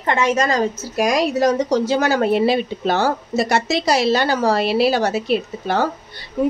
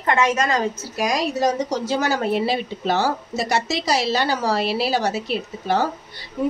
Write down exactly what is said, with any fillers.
கடாய் தான் நான் வச்சுருக்கேன். இதில் வந்து கொஞ்சமாக நம்ம எண்ணெய் விட்டுக்கலாம். இந்த கத்திரிக்காய் எல்லாம் நம்ம எண்ணெயில் வதக்கி எடுத்துக்கலாம்.